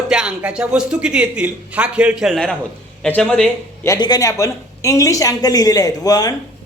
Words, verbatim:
त्या अंकाच्या वस्तू किती येतील हा खेळ खेळणार आहोत. याच्यामध्ये या ठिकाणी आपण इंग्लिश अंक लिहिलेले आहेत. वन